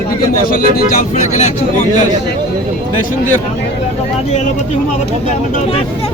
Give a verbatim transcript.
এদিকে মশলা দিয়ে জাল ফ্রাই কেন একশো পঞ্চাশ বেসন দিয়ে